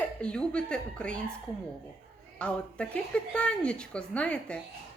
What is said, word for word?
любите українську мову. А от таке питаннячко, знаєте,